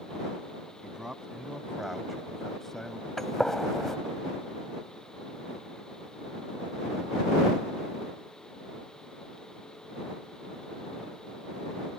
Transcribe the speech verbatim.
He drops into a crouch, becomes silent.